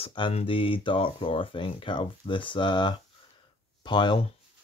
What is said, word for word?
and the Dark Lore, I think, out of this uh, pile.